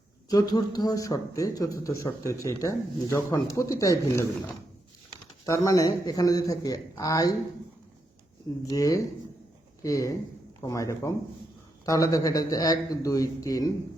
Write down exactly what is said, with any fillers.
চতুর্থ শর্তে চতুর্থ শর্তে হচ্ছে এটা, যখন প্রতিটাই ভিন্ন ভিন্ন। তার মানে এখানে যদি থাকে আই জে কে কমা এরকম, তাহলে দেখো এটা যদি এক দুই তিন